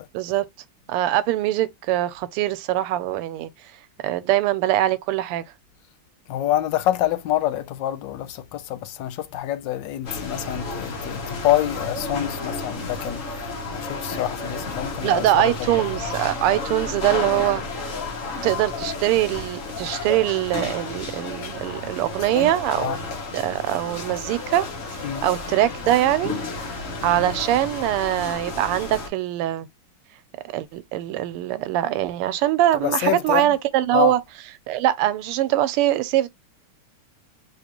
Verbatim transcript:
بالظبط. ابل ميوزك خطير الصراحة يعني. آه، دايما بلاقي عليه كل حاجة. هو انا دخلت عليه في مره لقيته برضه نفس القصه، بس انا شفت حاجات زي الايدز مثلا تباي سونجز مثلا، لكن ما شفتش الصراحه في الاسم ده، ممكن لا نبقى ده اي نظبطه كده. تونز. اي تونز ده اللي هو تقدر تشتري ال... تشتري ال... ال... ال... ال... الأغنية أو اه. أو المزيكا مم. أو التراك ده يعني، علشان آه، يبقى عندك ال... ال... ال... ال... لا يعني عشان تبقى بقى حاجات سيفد معينة يعني. كده اللي اه. هو. لا مش عشان تبقى سيف